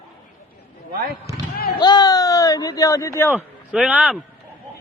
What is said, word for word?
ไว้เอ้ยนิดเดียวนิดเดียวสวยงาม